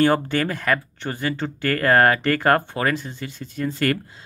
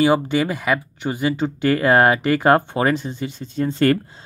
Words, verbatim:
Many of them have chosen to ta uh, take up foreign citizenship